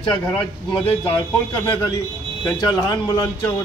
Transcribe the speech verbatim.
घरामध्ये जाळपोळ करण्यात आली, त्यांच्या लहान मुलांच्या